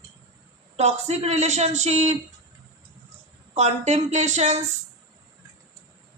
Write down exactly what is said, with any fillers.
toxic relationship, contemplations,